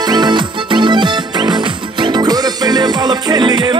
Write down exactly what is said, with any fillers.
Körüp beni balıp kelliyim.